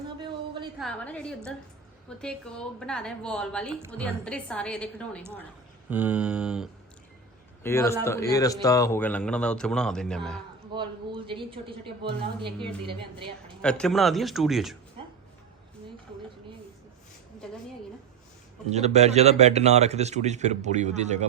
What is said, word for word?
ਵੀ ਉਹ ਵਾਲੀ ਥਾਂ ਵਾ ਨਾ ਜਿਹੜੀ ਉੱਧਰ ਉੱਥੇ ਇੱਕ ਉਹ ਬਣਾ ਦੇ ਵਾਲ ਵਾਲੀ ਉਹਦੇ ਅੰਦਰ ਹੀ ਸਾਰੇ ਇਹਦੇ ਖਿਡੌਣੇ ਹੋਣ। ਹੂੰ ਇਹ ਰਸਤਾ ਇਹ ਰਸਤਾ ਹੋ ਗਿਆ ਲੰਘਣ ਦਾ, ਉੱਥੇ ਬਣਾ ਦਿੰਨੇ ਮੈਂ ਬਾਲ ਬੂਲ ਜਿਹੜੀਆਂ ਛੋਟੀ ਛੋਟੀਆਂ ਬੋਲਾਂ ਹੁੰਦੀਆਂ ਖੇਡਦੀ ਰਹੇ ਅੰਦਰੇ ਆਪਣੇ। ਇੱਥੇ ਬਣਾ ਦਈਏ ਸਟੂਡੀਓ 'ਚ? ਹੈ ਨਹੀਂ ਸਟੂਡੀਓ 'ਚ ਨਹੀਂ ਹੈਗੀ, ਜਗ੍ਹਾ ਨਹੀਂ ਹੈਗੀ ਨਾ। ਜਿਹੜਾ ਬੈੱਡ ਜਿਹਦਾ ਬੈੱਡ ਨਾ ਰੱਖਦੇ ਸਟੂਡੀਓ 'ਚ ਫਿਰ ਬੜੀ ਵਧੀਆ ਜਗ੍ਹਾ